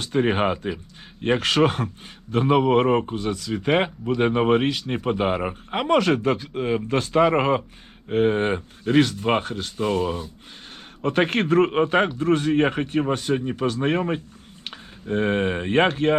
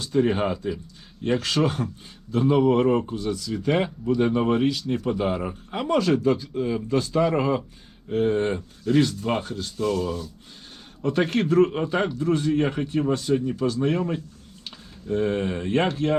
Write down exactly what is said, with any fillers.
спостерігати. Якщо до Нового року зацвіте, буде новорічний подарок. А може до, до старого е, Різдва Христового. Отакі, отак, друзі, я хотів вас сьогодні познайомити, е, як я